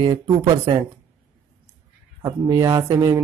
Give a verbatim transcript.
ये two percent. अब यहाँ से मैं